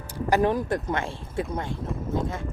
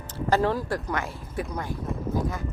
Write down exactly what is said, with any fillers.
อันนู้นตึกใหม่ตึกใหม่นะคะ